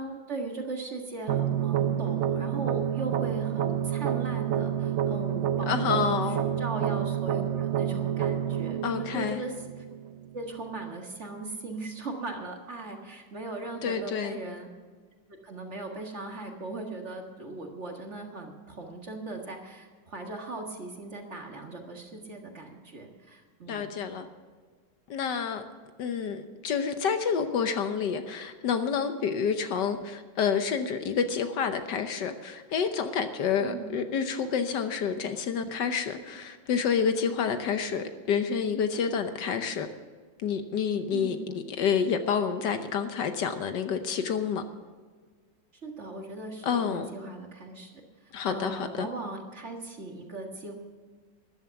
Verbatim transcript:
对于这个世界很懵懂，然后又会很灿烂的、很饱满的去哦照耀所有人那种感觉，就是对这个，OK，世界充满了相信，充满了爱，没有任何的被对对，人。可能没有被伤害过，会觉得我我真的很童真的在怀着好奇心在打量整个世界的感觉。嗯。了解了。那嗯，就是在这个过程里，能不能比喻成，呃，甚至一个计划的开始？因为总感觉日日出更像是崭新的开始，比如说一个计划的开始，人生一个阶段的开始。你你你你，呃，也包容在你刚才讲的那个其中吗？是的，我觉得是一个计哦，划的开始。好的好呃，往的，往开启一个计